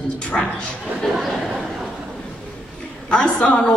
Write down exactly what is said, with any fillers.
trash. I saw an old